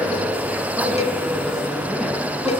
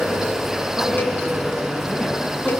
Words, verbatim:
(no speech)